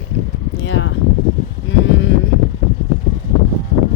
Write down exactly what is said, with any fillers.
yeah mm,